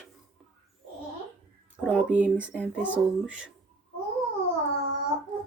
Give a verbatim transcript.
Kurabiyemiz enfes olmuş.